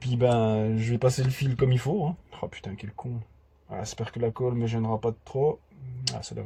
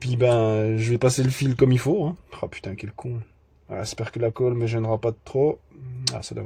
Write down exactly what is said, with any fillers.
Puis ben, je vais passer le fil comme il faut. Hein. Oh putain, quel con. Ah, j'espère que la colle me gênera pas trop. Ah, ça doit